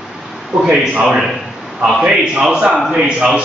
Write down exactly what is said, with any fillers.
不可以朝人，好，可以朝上，可以朝下。